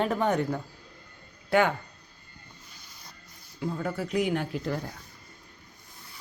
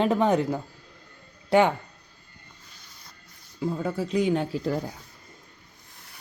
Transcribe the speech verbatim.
രണ്ട് മാറിയിരുന്നോ ട്ടാ. മുഖടൊക്കെ ക്ലീൻ ആക്കിയിട്ട് വരാം.